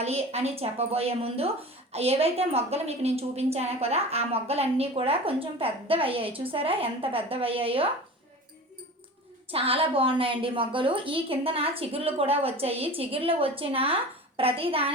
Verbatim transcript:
అని చెప్పబోయే ముందు ఏవైతే మొగ్గలు మీకు నేను చూపించాను కదా, ఆ మొగ్గలన్నీ కూడా కొంచెం పెద్దవి అయ్యాయి. చూసారా ఎంత పెద్దవి అయ్యాయో, చాలా బాగున్నాయండి మొగ్గలు. ఈ కిందన చిగుర్లు కూడా వచ్చాయి. చిగుర్లు వచ్చిన ప్రతి దాని